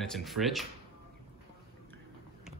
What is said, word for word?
It's in fridge.